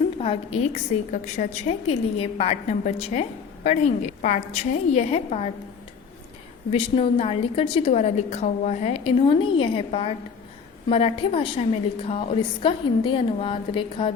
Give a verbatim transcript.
भाग एक से कक्षा छः के लिए पाठ नंबर छः पढ़ेंगे। पाठ छः, यह पाठ विष्णु नार्लिकर जी द्वारा लिखा हुआ है। इन्होंने यह पाठ मराठी भाषा में लिखा और इसका हिंदी अनुवाद रेखा